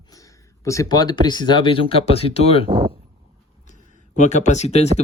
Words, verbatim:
Você pode precisar, às vezes, de um capacitor com a capacitância que